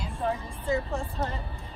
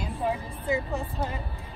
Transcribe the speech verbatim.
Our surplus hut